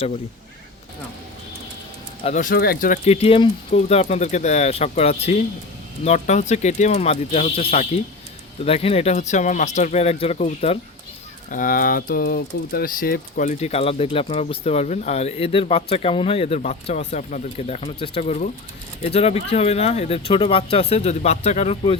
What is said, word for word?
চেষ্টা করি। আর দর্শক একজোড়া কেটিএম কবুতর আপনাদেরকে শখ করাচ্ছি। নটটা হচ্ছে কেটিএম আর মাদিটা হচ্ছে সাকি। তো দেখেন এটা হচ্ছে আমার মাস্টার পেয়ার একজোড়া কবুতর। তো কবুতরের শেপ, কোয়ালিটি, কালার দেখলে আপনারা বুঝতে পারবেন। আর এদের বাচ্চা কেমন হয়, এদের বাচ্চাও আছে, আপনাদেরকে দেখানোর চেষ্টা করব। এজোড়া বিক্রি হবে না, এদের ছোট বাচ্চা আছে। যদি বাচ্চা কারোর প্রয়োজন